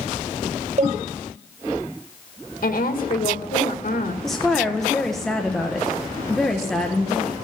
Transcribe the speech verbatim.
And as for your... The squire was very sad about it. Very sad indeed.